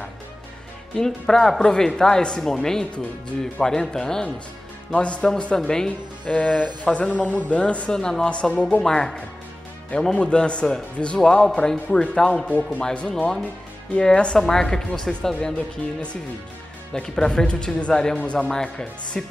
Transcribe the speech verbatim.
E para aproveitar esse momento de quarenta anos, nós estamos também é, fazendo uma mudança na nossa logomarca. É uma mudança visual para encurtar um pouco mais o nome e é essa marca que você está vendo aqui nesse vídeo. Daqui para frente utilizaremos a marca C I P